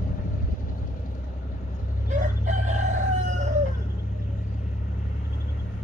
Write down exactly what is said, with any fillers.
(no speech)